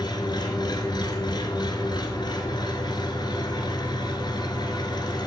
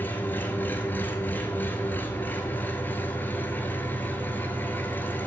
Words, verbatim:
(no speech)